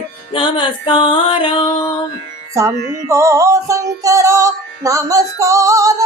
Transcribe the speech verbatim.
நமஸ்காரம். சம்போ சங்கரா நமஸ்காரம்.